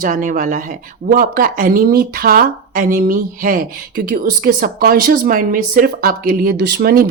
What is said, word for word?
जाने वाला है। वो आपका एनिमी था, एनिमी है, क्योंकि उसके सबकॉन्शियस माइंड में सिर्फ आपके लिए दुश्मनी